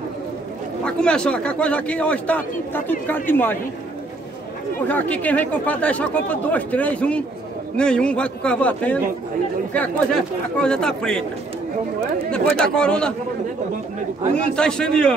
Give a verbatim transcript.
Pra começar, que a coisa aqui hoje tá, tá tudo caro demais, viu? Hoje aqui quem vem comprar dez só compra dois, três, um, nenhum, vai pro Cavateiro, porque a coisa, a coisa tá preta. Depois da corona, o mundo tá incendiando.